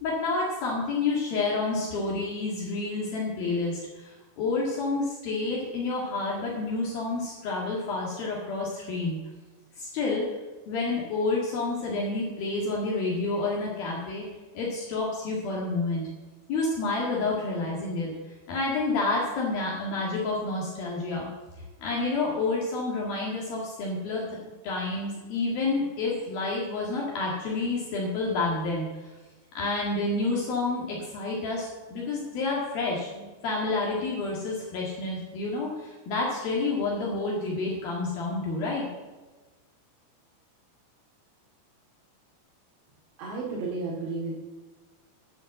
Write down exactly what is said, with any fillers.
But now it's something you share on stories, reels, and playlists. Old songs stay in your heart, but new songs travel faster across screen. Still, when an old song suddenly plays on the radio or in a cafe, it stops you for a moment. You smile without realizing it, and I think that's the ma- magic of nostalgia. And you know, old songs remind us of simpler th- times, even if life was not actually simple back then. And the new song excite us because they are fresh. Familiarity versus freshness, you know, that's really what the whole debate comes down to, right? I totally agree with